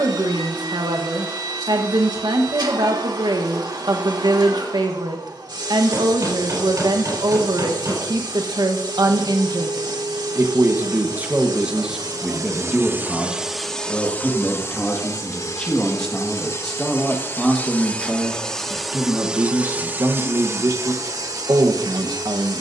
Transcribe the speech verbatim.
Evergreens, however, had been planted about the grave of the village favorite, and osiers were bent over it to keep the turf uninjured. If we're to do the scroll business, we'd better do it fast, or else give an advertisement in the Chiron style that Starlight Plastering and Co. is picking up business in Government League District, all accounts owned